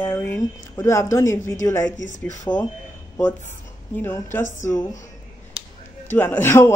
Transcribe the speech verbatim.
earring, although I've done a video like this before, but you know, just to do another one.